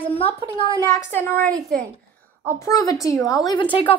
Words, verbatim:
I'm not putting on an accent or anything. I'll prove it to you. I'll even take off